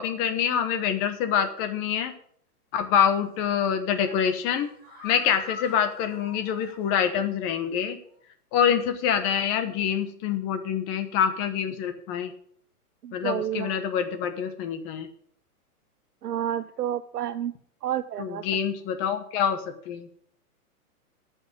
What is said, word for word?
Shopping करनी है, हमें वेंडर से बात करनी है अबाउट द डेकोरेशन। मैं कैफे से बात कर लूँगी जो भी फूड आइटम्स रहेंगे। और इन सबसे याद आया यार, गेम्स तो इम्पोर्टेंट है, क्या क्या गेम्स रख पाए, मतलब उसके बिना तो बर्थडे पार्टी में फनी का है। हाँ तो अपन और क्या तो करवा सकते गेम्स बताओ क्या हो सकती है।